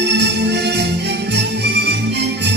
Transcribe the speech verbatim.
(no speech)